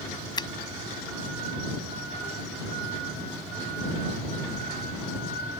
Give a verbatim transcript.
(no speech)